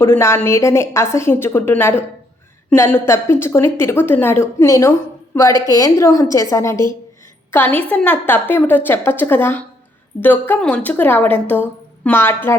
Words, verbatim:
ఇప్పుడు నా నీడనే అసహించుకుంటున్నాడు. నన్ను తప్పించుకొని తిరుగుతున్నాడు. నేను వాడికి ఏం ద్రోహం చేశానండి? కనీసం నా తప్పేమిటో చెప్పచ్చు కదా. దుఃఖం ముంచుకు రావడంతో మాట్లాడ